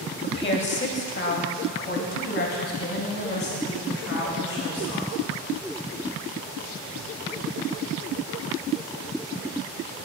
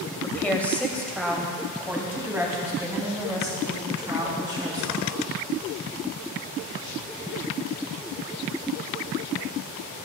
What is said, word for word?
Prepare six trout according to directions given in the recipe trout and shrimp sauce.